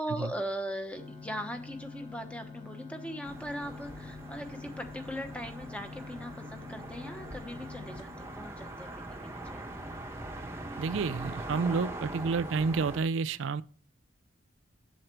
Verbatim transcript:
जी। अ, यहाँ की जो फिर बातें आपने बोली तो फिर यहाँ पर आप मतलब किसी पर्टिकुलर टाइम में जाके पीना पसंद करते हैं या कभी भी चले जाते हैं, पहुँच जाते हैं पीने के लिए चाय? देखिए, हम लोग पर्टिकुलर टाइम क्या होता है कि शाम